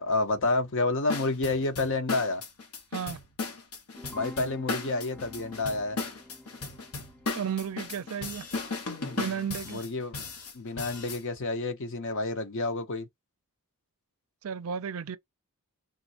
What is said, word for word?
आ, बता क्या बोला था, मुर्गी आई है पहले अंडा आया। हाँ भाई पहले मुर्गी आई है तभी अंडा आया है। और मुर्गी कैसे आई है बिना अंडे के? मुर्गी बिना अंडे के कैसे आई है? किसी ने भाई रख गया होगा कोई। चल बहुत है घटिया।